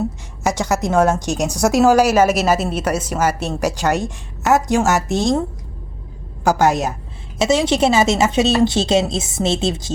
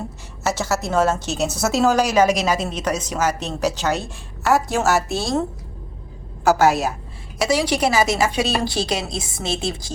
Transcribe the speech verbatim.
at saka tinolang chicken. So sa tinola, ilalagay natin dito is yung ating pechay at yung ating papaya. Ito yung chicken natin. Actually, yung chicken is native chicken.